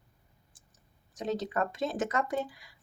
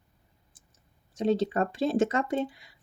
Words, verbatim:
Soleil Ди Капри, Ди Капри